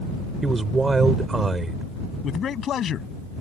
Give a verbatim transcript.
He was wild-eyed. With great pleasure.